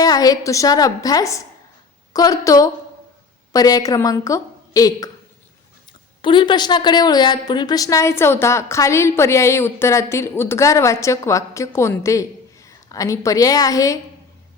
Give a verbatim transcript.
आहे तुषार अभ्यास करतो, पर्याय क्रमांक एक. पुढील प्रश्नाकडे वळूयात. पुढील प्रश्न आहे चौथा. खालील पर्यायी उत्तरातील उद्गारवाचक वाक्य कोणते? आणि पर्याय आहे